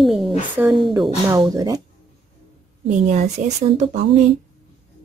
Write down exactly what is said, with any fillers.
Mình sơn đủ màu rồi đấy. Mình sẽ sơn túp bóng lên.